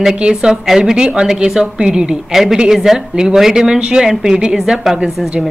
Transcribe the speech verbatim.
in the case of L B D, on the case of P D D. L B D is the Lewy body dementia and P D D is the Parkinson's dementia.